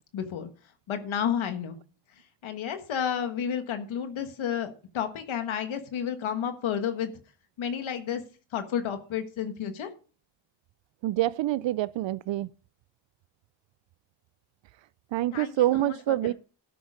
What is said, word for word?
before, but now I know. And yes, uh, we will conclude this uh, topic, and I guess we will come up further with many like this thoughtful topics in future. Definitely, definitely. Thank you Thank you so so much much for for being